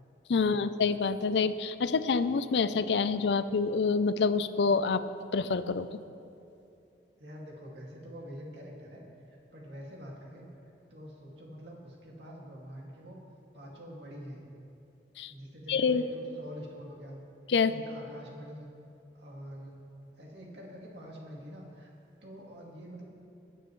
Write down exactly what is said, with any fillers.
हाँ सही बात है, सही। अच्छा, थैनोस में ऐसा क्या है जो आप यू- अ, मतलब उसको आप प्रेफर करोगे? यार देखो, वैसे तो वो विलेन कैरेक्टर है, बट वैसे बात करें तो सोचो, मतलब उसके पास ब्रह्मांड की वो पांचों मणि है, जिससे जैसे वो ये एक तो सोल स्टोन हो गया, क्या? एक आकाश मणि, और ऐसे एक कर करके पांच मणि थी ना। तो और ये मतलब